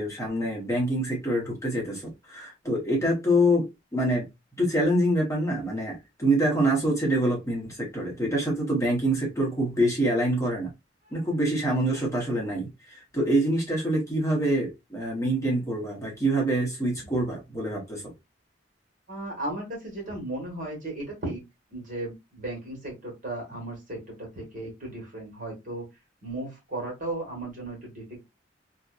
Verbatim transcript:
সামনে ব্যাংকিং সেক্টরে ঢুকতে চাইতেছো, তো এটা তো মানে একটু চ্যালেঞ্জিং ব্যাপার না? মানে তুমি তো এখন আসো হচ্ছে ডেভেলপমেন্ট সেক্টরে, তো এটার সাথে তো ব্যাংকিং সেক্টর খুব বেশি অ্যালাইন করে না, মানে খুব বেশি সামঞ্জস্যতা আসলে নাই। তো এই জিনিসটা আসলে কিভাবে মেনটেন করবা বা কিভাবে সুইচ করবা বলে ভাবতেছো? আহ, আমার কাছে যেটা মনে হয় যে এটা ঠিক যে ব্যাংকিং সেক্টরটা আমার সেক্টরটা থেকে একটু ডিফারেন্ট, হয়তো মুভ করাটাও আমার জন্য একটু